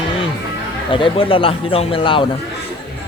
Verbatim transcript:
ไปได้เบิดแล้วล่ะพี่น้องแม่นลาวนะ